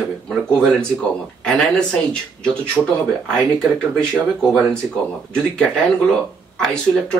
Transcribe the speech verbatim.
মানে কোভ্যালেন্সি কম হবে। অ্যানায়নের সাইজ যত ছোট হবে আয়নিক ক্যারেক্টার বেশি হবে, কোভ্যালেন্সি কম হবে। যদি ক্যাটায়ন গুলো আইসোইলেকট্রন